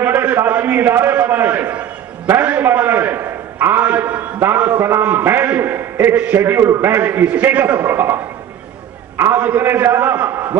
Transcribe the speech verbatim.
बड़े तालीमी इदारे बनाए, बैंक बनाए। आज दारुल सलाम बैंक एक शेड्यूल्ड बैंक की स्टेटस पर था। आज इतने ज्यादा